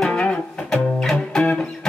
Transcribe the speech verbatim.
(no speech)